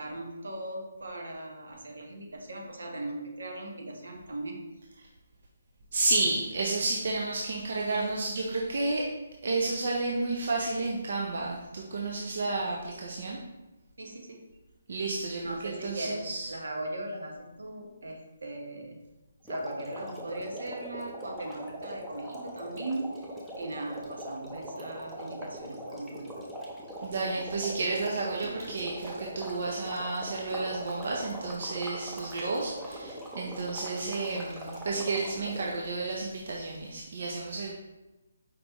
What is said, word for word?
prepararnos todos para hacer las invitaciones, o sea, tenemos que crear las invitaciones también. Sí, eso sí tenemos que encargarnos. Yo creo que eso sale muy fácil en Canva. ¿Tú conoces la aplicación? Sí, sí, sí. Listo, yo creo No que sé si quieres, las entonces, hago yo, las haces tú, este, o sea, cualquiera de las dos podría hacerlas, cuando tengamos la de Camilo también, y nada, nos pasamos esas invitaciones de todas maneras. dale, pues si quieres las hago yo porque creo que tú vas a hacerlo de las bombas, entonces, los globos. Entonces, eh, pues si quieres me encargo yo de las invitaciones y hacemos el